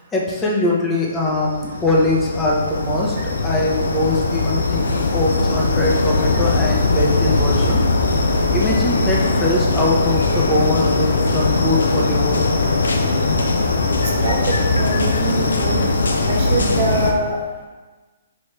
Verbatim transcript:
Absolutely, um, olives are the most. I was even thinking of sun-dried tomato and basil version. Imagine that fresh out of the oven with some good olive oil. That would be amazing. I should uh,